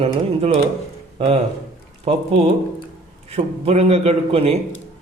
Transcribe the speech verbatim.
ఇందులో పప్పు శుభ్రంగా కడుక్కొని